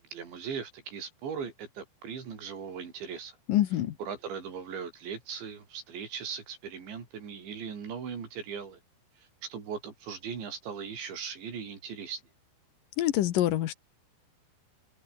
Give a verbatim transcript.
Для музеев такие споры– это признак живого интереса. Мгм. Кураторы добавляют лекции, встречи с экспериментами или новые материалы, чтобы вот обсуждение стало еще шире и интереснее. Ну, это здорово,